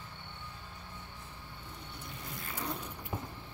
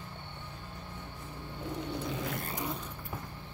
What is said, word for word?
(no speech)